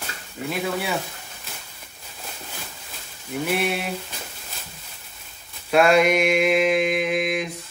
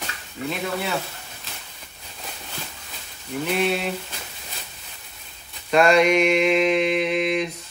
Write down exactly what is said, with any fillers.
Ini semuanya. Ini size